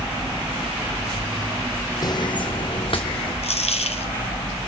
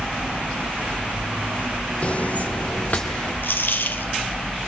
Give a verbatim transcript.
(no speech)